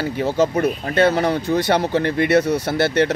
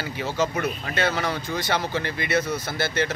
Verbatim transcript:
ఒకప్పుడు అంటే మనం చూసాము కొన్ని వీడియోస్ సంధ్య థియేటర్